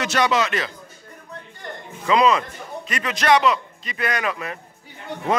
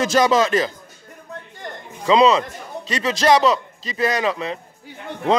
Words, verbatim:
your jab out there. Come on. Keep your jab up. Keep your hand up, man. One